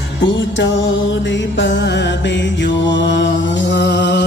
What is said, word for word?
不找你把没有